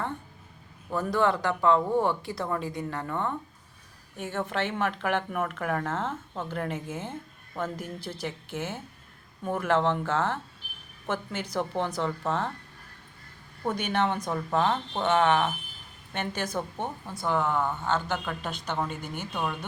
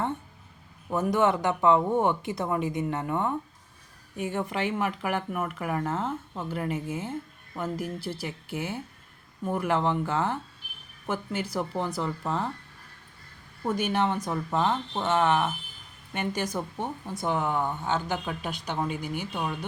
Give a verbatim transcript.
ಒಂದು ಅರ್ಧ ಪಾವು ಅಕ್ಕಿ ತೊಗೊಂಡಿದ್ದೀನಿ ನಾನು. ಈಗ ಫ್ರೈ ಮಾಡ್ಕೊಳಕ್ಕೆ ನೋಡ್ಕೊಳ್ಳೋಣ. ಒಗ್ಗರಣೆಗೆ ಒಂದು ಇಂಚು ಚಕ್ಕೆ, ಮೂರು ಲವಂಗ, ಕೊತ್ತಂಬರಿ ಸೊಪ್ಪು ಒಂದು ಸ್ವಲ್ಪ, ಪುದೀನ ಒಂದು ಸ್ವಲ್ಪ, ಮೆಂತ್ಯ ಸೊಪ್ಪು ಒಂದು ಸ್ವ ಅರ್ಧ ಕಟ್ಟಷ್ಟು ತೊಗೊಂಡಿದ್ದೀನಿ ತೊಳೆದು.